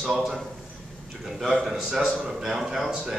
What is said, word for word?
consultant to conduct an assessment of downtown staff